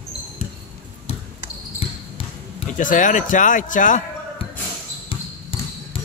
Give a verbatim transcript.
Echa, Sean, echa, echa.